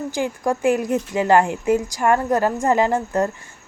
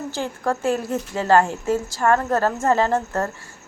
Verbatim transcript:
चमचे इतकं तेल घेतलेलं आहे. तेल छान गरम झाल्यानंतर